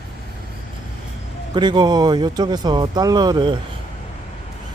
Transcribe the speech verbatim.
그리고 이쪽에서 달러를